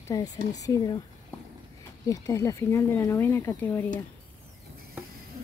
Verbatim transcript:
Esta de San Isidro. Y esta es la final de la novena categoría.